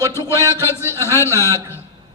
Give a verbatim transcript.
Otugoya kazi hanaka